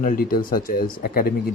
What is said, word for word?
Personal details such as academic